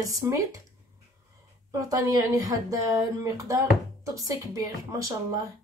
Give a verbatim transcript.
السميد عطاني يعني هذا المقدار طبسي كبير ما شاء الله.